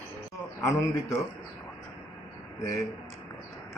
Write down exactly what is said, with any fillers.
আনন্দিত যে